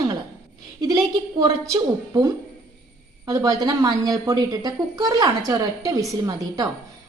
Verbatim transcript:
ഞങ്ങൾ ഇതിലേക്ക് കുറച്ച് ഉപ്പും അതുപോലെ തന്നെ മഞ്ഞൾപ്പൊടി ഇട്ടിട്ട് കുക്കറിലാണ് ഒരൊറ്റ വിസിൽ മതി കേട്ടോ.